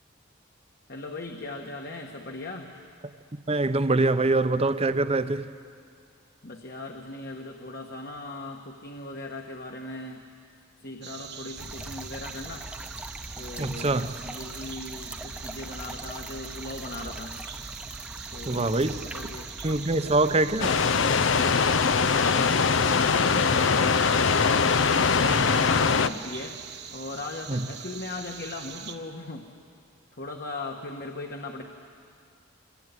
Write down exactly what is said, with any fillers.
Hello भाई, क्या हाल चाल है? सब बढ़िया। मैं एकदम बढ़िया भाई। और बताओ क्या कर रहे थे? बस यार कुछ नहीं, अभी तो थोड़ा सा ना कुकिंग वगैरह के बारे में सीख रहा था, थोड़ी सी कुकिंग वगैरह करना। तो अच्छा। अभी कुछ चीज़ें बना रहा था, आज पुलाव बना रहा था। तो वाह भाई, उसके लिए इतने शौक है क्या? बनती है। और आज एक्चुअली मैं आज अकेला हूँ, तो थोड़ा सा फिर मेरे को ही करना पड़ेगा।